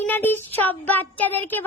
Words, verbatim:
this সব বাচ্চাদেরকে